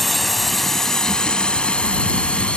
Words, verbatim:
(no speech)